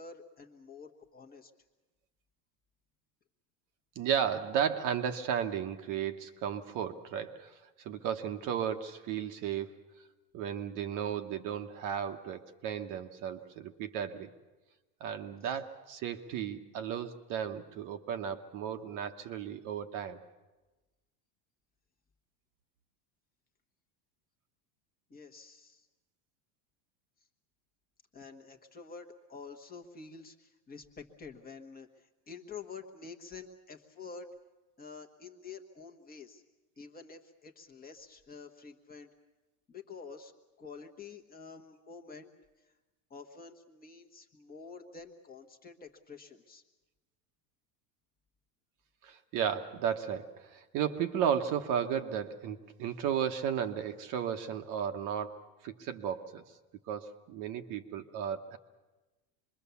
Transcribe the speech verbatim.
and more honest. Yeah, that understanding creates comfort, right? So because introverts feel safe when they know they don't have to explain themselves repeatedly, and that safety allows them to open up more naturally over time. Yes, an extrovert also feels respected when introvert makes an effort uh, in their own ways, even if it's less uh, frequent, because quality um, moment often means more than constant expressions. Yeah, that's right. You know, people also forget that in- introversion and extroversion are not fixed boxes because many people are